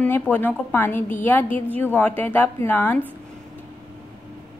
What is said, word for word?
हमने पौधों को पानी दिया. Did you water the plants?